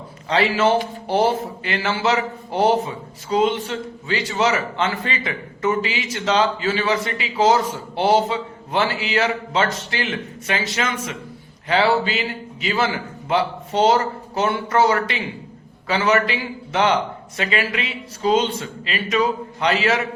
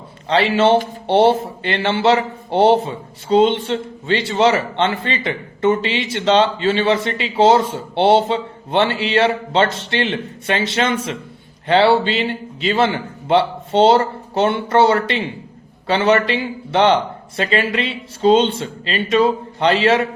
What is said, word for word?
I know of a number of schools which were unfit to teach the university course of one year, but still sanctions have been given for converting converting the secondary schools into higher